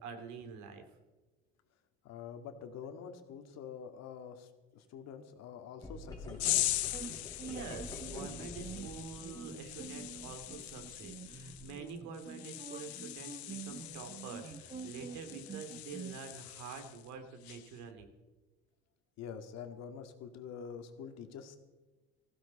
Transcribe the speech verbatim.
early in life. Uh, but the government schools uh, uh, st- students uh, also succeed, right? Yes, government school students also succeed. Many government school students become toppers later because they learn hard work naturally. Yes, and government school uh, school teachers